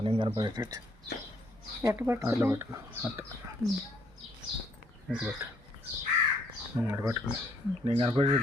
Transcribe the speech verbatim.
నేను కనపడేటట్టు ఎట్లా పట్టుకో అట్లా పట్టుకో అట్లా ఇట్లా పట్టు అట్లా పట్టుకో నేను కనపడేటట్టు